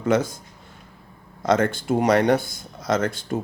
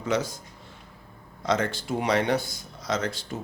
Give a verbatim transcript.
plus R x two minus R x two